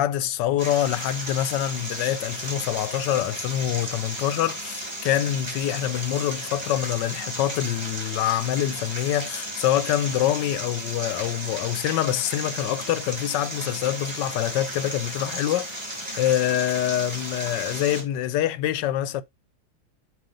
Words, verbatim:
بعد الثورة لحد مثلا بداية ألفين وسبعتاشر ألفين وتمنتاشر كان في احنا بنمر بفترة من الانحطاط الأعمال الفنية، سواء كان درامي أو أو أو سينما. بس السينما كان أكتر، كان في ساعات مسلسلات بتطلع فلاتات كده كانت بتبقى حلوة. آم، زي ابن زي حبيشة مثلا.